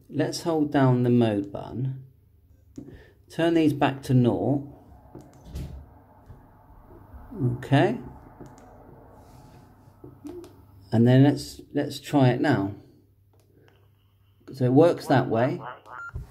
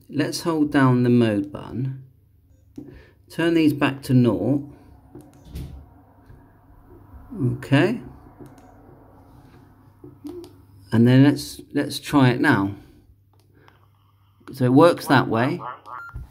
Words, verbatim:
let's hold down the mode button, turn these back to naught. Okay, and then let's let's try it now. So it works that way.